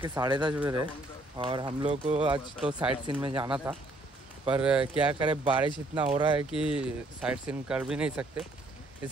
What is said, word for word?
कि साढ़े दस बजे रहे और हम लोग को आज तो साइट सीन में जाना था, पर क्या करें बारिश इतना हो रहा है कि साइट सीन कर भी नहीं सकते।